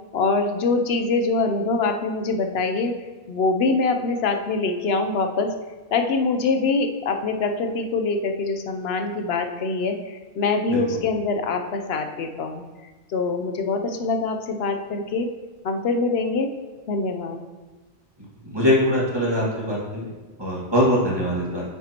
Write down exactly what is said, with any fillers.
और जो चीज़ें, जो अनुभव आपने मुझे बताई है, वो भी मैं अपने साथ में लेके आऊँ वापस, ताकि मुझे भी अपने प्रकृति को लेकर के जो सम्मान की बात कही है, मैं भी उसके बिल्कुल। अंदर आपका साथ दे पाऊँ। तो मुझे बहुत अच्छा लगा आपसे बात करके। हम फिर मिलेंगे। धन्यवाद। मुझे भी बड़ा अच्छा लगा आपसे बात करके और बहुत-बहुत धन्यवाद इस बात